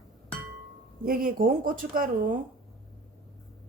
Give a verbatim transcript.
여기 고운 고춧가루